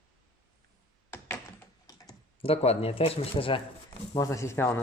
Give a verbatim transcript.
Dokładnie, też myślę, że można się śmiało